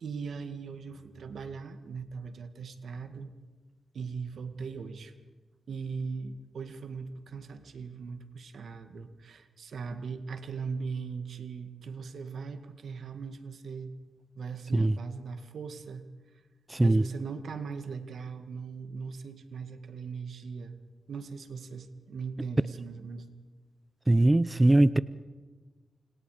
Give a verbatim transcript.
E aí hoje eu fui trabalhar, né? Tava de atestado e voltei hoje. E hoje foi muito cansativo, muito puxado, sabe? Aquele ambiente que você vai porque realmente você vai assim à Sim, base da força, mas sim. você não tá mais legal, não, não sente mais aquela energia. Não sei se você me entende assim mais ou menos. Sim, sim, eu entendo.